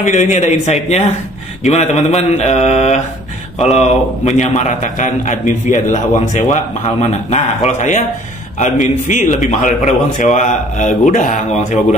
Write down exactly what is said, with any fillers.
Video ini ada insight-nya. Gimana teman-teman, uh, kalau menyamaratakan admin fee adalah uang sewa, mahal mana? Nah, kalau saya admin fee lebih mahal daripada uang sewa uh, gudang, uang sewa gudang